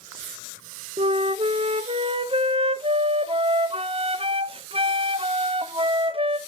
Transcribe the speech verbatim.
(no speech)